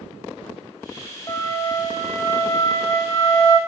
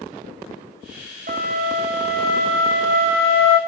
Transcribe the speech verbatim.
(no speech)